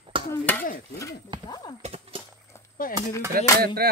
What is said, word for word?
Firme, firme. Tres, tres, tres.